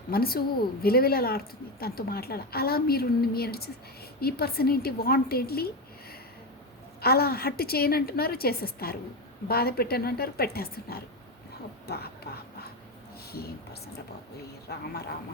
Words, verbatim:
మనసు విలవిలలాడుతుంది తనతో మాట్లాడాలి. అలా మీరు మీ ఎనర్జీ ఈ పర్సన్ ఏంటి వాంటెడ్లీ అలా హట్ చేయనంటున్నారు, చేసేస్తారు. బాధ పెట్టానంటారు, పెట్టేస్తున్నారు. అబ్బా అబ్బా అబ్బా ఏం పర్సన్ రా బాబు, రామ రామ.